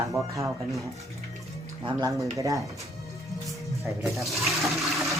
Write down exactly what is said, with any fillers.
ล้างบ่อข้าวกันนี่ฮะน้ำล้างมือก็ได้ใส่ไปเลยครับ